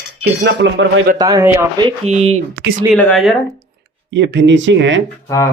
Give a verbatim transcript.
Krishna plumber भाई बताए हैं यहाँ पे कि किस लिए लगाया जा रहा है? ये फिनिशिंग है। हाँ